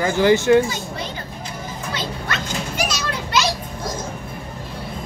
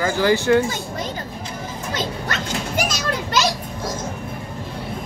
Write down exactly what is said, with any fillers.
Congratulations. Wait, wait a minute. Wait, what? Is that out of bait?